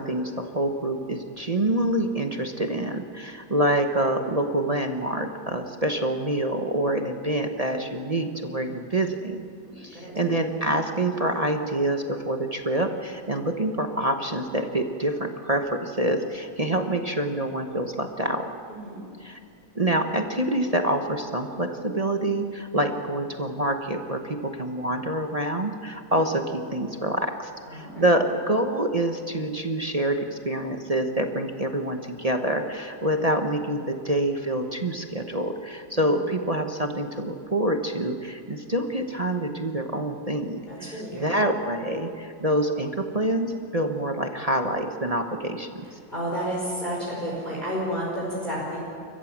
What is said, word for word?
things the whole group is genuinely interested in, like a local landmark, a special meal, or an event that's unique to where you're visiting. And then asking for ideas before the trip and looking for options that fit different preferences can help make sure no one feels left out. Now, activities that offer some flexibility, like going to a market where people can wander around, also keep things relaxed. The goal is to choose shared experiences that bring everyone together without making the day feel too scheduled, so people have something to look forward to and still get time to do their own thing. That's really good. That way, those anchor plans feel more like highlights than obligations. Oh, that is such a good point. I want them to definitely